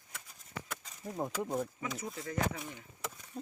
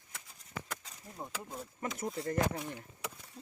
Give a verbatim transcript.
ไม่บอกชุดบอกมันชุดแต่ระยะทางนี้นะ